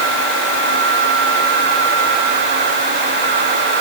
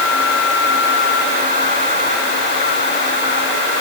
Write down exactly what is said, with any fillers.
(no speech)